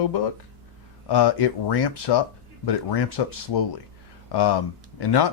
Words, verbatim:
book, uh, it ramps up, but it ramps up slowly. Um, and not